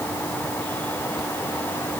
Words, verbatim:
(no speech)